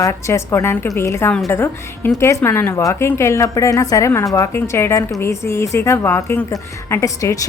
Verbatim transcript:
Park చేసుకోవడానికి వీలుగా ఉండదు. ఇన్ కేస్ మనం వాకింగ్కి వెళ్ళినప్పుడైనా సరే మన వాకింగ్ చేయడానికి ఈజీ ఈజీగా వాకింగ్ అంటే స్ట్రీట్